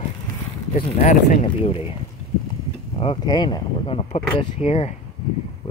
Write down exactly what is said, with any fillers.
Isn't that a thing of beauty? Okay, now we're going to put this here.